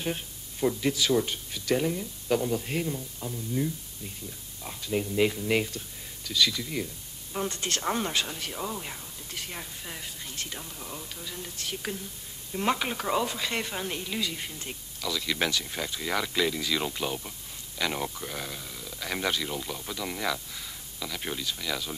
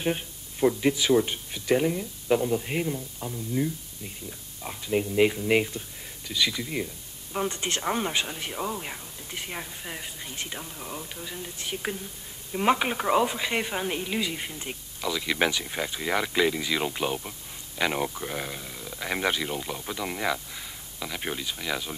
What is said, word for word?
voor dit soort vertellingen dan om dat helemaal anno nu, negentien achtennegentig, negenennegentig, te situeren. Want het is anders. Als je, oh ja, dit is de jaren vijftig en je ziet andere auto's. En dat is, je kunt je makkelijker overgeven aan de illusie, vind ik. Als ik hier mensen in vijftig jaren kleding zie rondlopen en ook uh, hem daar zie rondlopen, dan, ja, dan heb je wel iets van, ja, zo